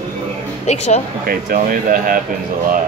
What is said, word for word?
Think so. Okay, tell me that happens a lot.